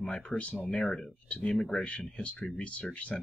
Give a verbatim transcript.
My personal narrative to the Immigration History Research Center.